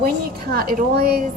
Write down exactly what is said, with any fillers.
When you cut, it always